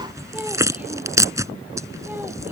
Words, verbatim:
(no speech)